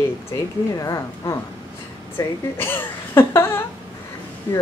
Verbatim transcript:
Hey, take it out. Uh, take it.